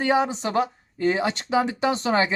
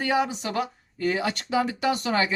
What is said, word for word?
yarın sabah e, açıklandıktan sonra